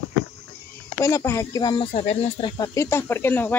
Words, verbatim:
Bueno, pues aquí vamos a ver nuestras papitas porque nos va